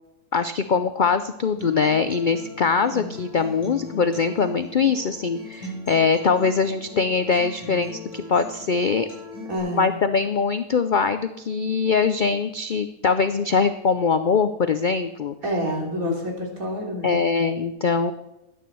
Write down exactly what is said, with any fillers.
Acho que como quase tudo, né? E nesse caso aqui da música, por exemplo, é muito isso, assim. É, talvez a gente tenha ideias diferentes do que pode ser, é. mas também muito vai do que a gente talvez enxergue como amor, por exemplo. É, do nosso repertório. Né? É, então...